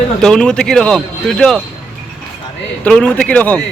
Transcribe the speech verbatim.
তো অনুভূতি কিরকম? সূর্য, তোর অনুভূতি কিরকম?